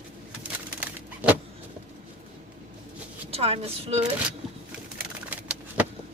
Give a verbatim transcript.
Time is fluid.